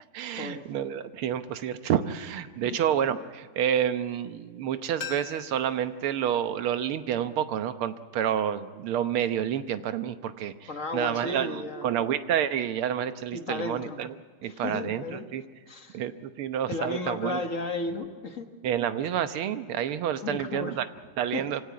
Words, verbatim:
No le da tiempo, ¿cierto? De hecho, bueno, em, muchas veces solamente lo, lo limpian un poco, ¿no? Con- pero lo medio limpian para mí, porque Con nada agua, más la- sí, ya. con agüita y ya nada más le echan Y listo para limón y adentro. tal, y para adentro, sí. Eso sí no En la misma salta bueno. playa ahí, ¿no? En la misma, sí, ahí mismo lo están limpiando, Mejor. sal- saliendo.